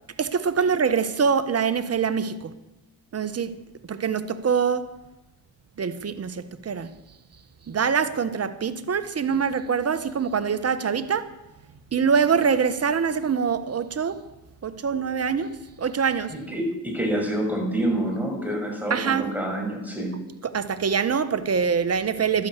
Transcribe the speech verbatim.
Es que fue cuando regresó la N F L a México. No sé si, porque nos tocó Delfín, no es cierto, ¿qué era? Dallas contra Pittsburgh, si no mal recuerdo, así como cuando yo estaba chavita. Y luego regresaron hace como ocho, ocho o nueve años, ocho años. Y que, y que ya ha sido continuo, ¿no? Que han estado jugando cada año, sí. Hasta que ya no, porque la N F L